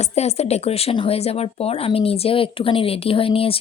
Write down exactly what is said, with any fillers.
আস্তে আস্তে ডেকোরেশন হয়ে যাওয়ার পর আমি নিজেও একটুখানি রেডি হয়ে নিয়েছি।